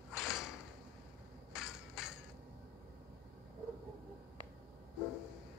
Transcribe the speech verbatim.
(no speech)